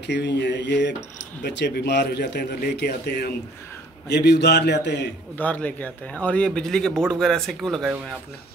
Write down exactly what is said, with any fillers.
रखी हुई हैं। ये बच्चे बीमार हो जाते हैं तो लेके आते हैं हम, ये भी उधार ले आते हैं उधार लेके आते हैं। और ये बिजली के बोर्ड वगैरह ऐसे क्यों लगाए हुए हैं आपने?